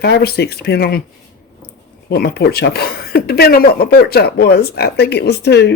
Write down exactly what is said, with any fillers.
five or six, depending on what my pork chop, depending on what my pork chop was. I think it was two.